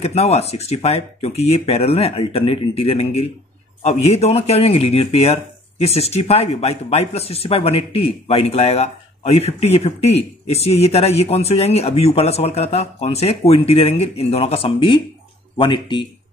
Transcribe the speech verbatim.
कितना हुआ sixty five, क्योंकि ये पैरेलल है, अल्टरनेट इंटीरियर एंगल। अब ये दोनों क्या हो जाएंगे लीनियर पेयर, ये सिक्सटी फाइव ये बाई, तो by plus sixty five one eighty Y निकला आएगा, और ये फिफ्टी ये फिफ्टी, इसलिए ये तरह ये कौन से हो जाएंगे, अभी ऊपर वाला सवाल करा था कौन से, को इंटीरियर एंगल, इन दोनों का सम भी वन एट्टी।